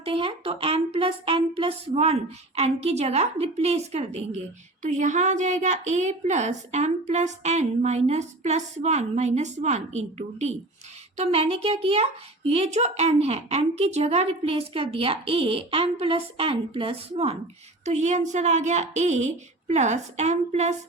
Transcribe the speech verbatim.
हैं तो m plus N plus one N की जगह रिप्लेस कर देंगे। तो यहाँ आ जाएगा a plus M plus N minus plus one minus one into D. तो मैंने क्या किया, ये जो n है n की जगह रिप्लेस कर दिया a m plus N plus one. तो ये आंसर आ गया a प्लस एम प्लस